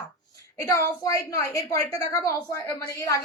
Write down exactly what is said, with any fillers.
এটা off white নয়, এর পরেরটা দেখাবো অফ হোয়াইট, মানে এর আগে